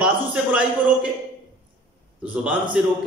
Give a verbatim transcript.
बाजू से बुराई को रोके, जुबान से रोके।